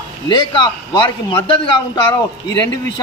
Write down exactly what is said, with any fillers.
లేక వారికి మద్దతుగా ఉంటారో ఈ రెండు విషయాలు